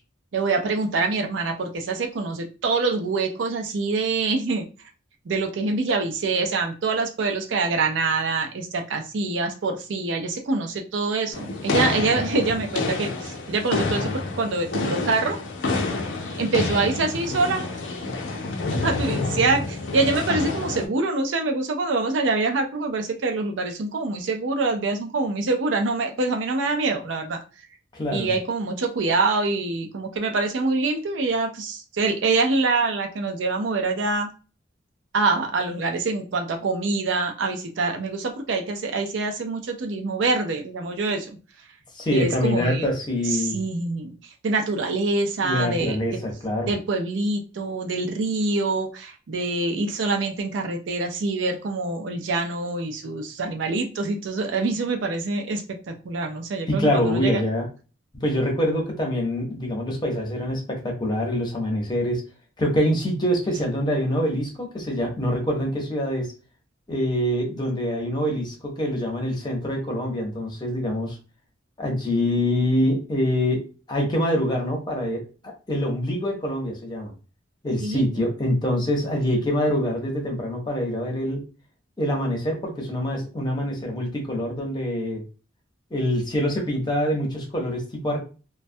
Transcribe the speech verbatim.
Le voy a preguntar a mi hermana porque esa se conoce todos los huecos así de, de lo que es en Villavicencio, o sea, todos los pueblos que hay, Granada, este, Acacías, Porfía, ella se conoce todo eso. Ella, ella, ella me cuenta que ella conoce todo eso porque cuando ve un carro, empezó a irse así sola a turistear. Y a ella me parece como seguro, no sé, me gusta cuando vamos allá a viajar porque me parece que los lugares son como muy seguros, las vías son como muy seguras, no me, pues a mí no me da miedo, la verdad. Y Claro. hay como mucho cuidado y como que me parece muy limpio y ella, pues, él- ella es la, la que nos lleva a mover allá a, a los lugares en cuanto a comida, a visitar. Me gusta porque ahí, que hace, ahí se hace mucho turismo verde, llamo yo eso. Sí, Y de es como de, caminatas y, sí, de y de naturaleza, de, de- naturaleza, claro. del pueblito, del río, de ir solamente en carretera, así, ver como el llano y sus animalitos y todo eso. A mí eso me parece espectacular, ¿no? sé, yo Y creo que cuando claro, uno uy, llega... allá, pues yo recuerdo que también, digamos, los paisajes eran espectaculares, los amaneceres. Creo que hay un sitio especial donde hay un obelisco que se llama, no recuerdo en qué ciudad es, eh, donde hay un obelisco que lo llaman el centro de Colombia. Entonces, digamos, allí eh, hay que madrugar, ¿no? Para ir, a- el ombligo de Colombia se llama el Sí, sitio. Entonces, allí hay que madrugar desde temprano para ir a ver el, el amanecer, porque es un, ama- un amanecer multicolor donde el cielo se pinta de muchos colores tipo arco